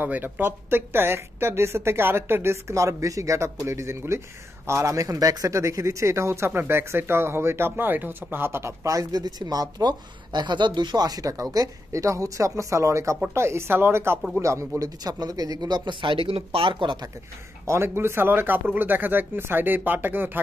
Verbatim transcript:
হবে এটা প্রত্যেকটা একটা ড্রেসের থেকে আরেকটা ড্রেস কিন্তু আরো বেশি গেটআপ ফুল এই ডিজাইনগুলি। আর আমি এখন ব্যাক সাইডটা দেখিয়ে দিচ্ছি। এটা হচ্ছে আপনার ব্যাক সাইডটা হবে এটা আপনার, এটা হচ্ছে আপনার হাতাটা। প্রাইস দিয়ে দিচ্ছি মাত্র এক হাজার দুশো আশি টাকা। ওকে, এটা হচ্ছে আপনার সালোয়ারের কাপড়টা। এই সালোয়ারের কাপড়গুলো আমি বলে দিচ্ছি আপনাদেরকে, যেগুলো আপনার সাইডে কিন্তু পার করা থাকে। অনেকগুলো সালোয়ারের কাপড়গুলো দেখা যায় কিন্তু সাইডে এই পারটা কিন্তু থাকে